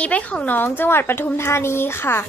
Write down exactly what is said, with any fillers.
นี่เป็นของน้องจังหวัดปทุมธานีค่ะ